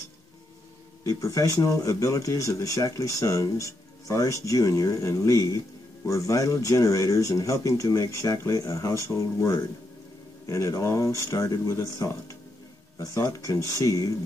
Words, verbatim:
The professional abilities of the Shackley sons, Forrest Junior and Lee, were vital generators in helping to make Shackley a household word. And it all started with a thought, a thought conceived